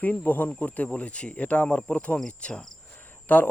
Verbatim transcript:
Coffin বহন করতে বলেছি, এটা আমার প্রথম ইচ্ছা।